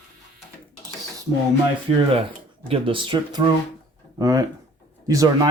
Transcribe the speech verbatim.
Small knife here to get the strip through. All right, these are knives.